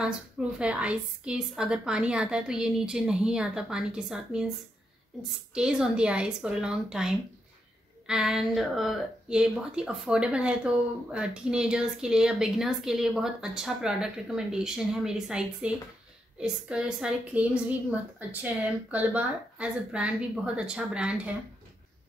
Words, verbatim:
Transfer proof है। Ice के अगर पानी आता है तो ये नीचे नहीं आता पानी के साथ, means it stage on the ice for a long time. And ये बहुत ही अफोर्डेबल है, तो टीनेजर्स uh, के लिए या बिगनर्स के लिए बहुत अच्छा प्रोडक्ट रिकमेंडेशन है मेरी साइड से। इसके सारे क्लेम्स भी बहुत अच्छे हैं। कलबार एज अ ब्रांड भी बहुत अच्छा ब्रांड है।